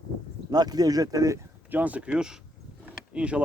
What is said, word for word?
Nakliye ücretleri can sıkıyor. İnşallah